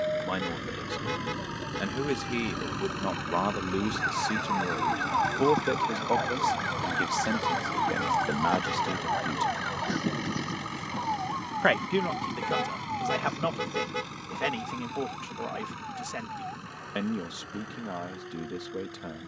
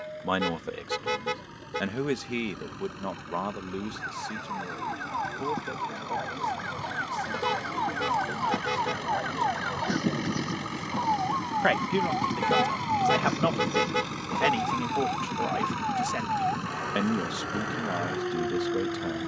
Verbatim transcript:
mine author exclaimed. And who is he that would not rather lose his seat in the age, forfeit his office, and give sentence against the majesty of Newton? Pray do not keep the cutter, as I have not with me. If anything important should arise, you descend. Then your speaking eyes do this great turn,